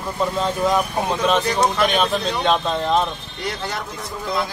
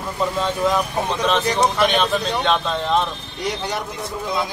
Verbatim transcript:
पर मैं जो है आपको पंद्रह सौ कबूतर यहाँ पे मिल जाता है यार। एक हजार